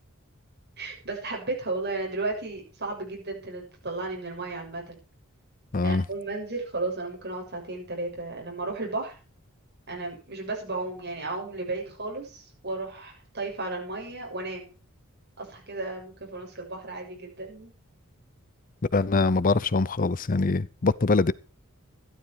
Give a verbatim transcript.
بس حبيتها والله. يعني دلوقتي صعب جدا تن- تطلعني من المية عامة. يعني أنا مم. اول ما انزل خلاص انا ممكن اقعد ساعتين ثلاثة لما اروح البحر. انا مش بس بعوم، يعني اعوم لبعيد خالص واروح طايفة على المية وانام. اصحى كده ممكن في نص البحر عادي جدا. لا، انا ما بعرفش اعوم خالص، يعني بطة بلدي.